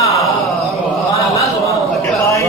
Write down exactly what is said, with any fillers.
Wow.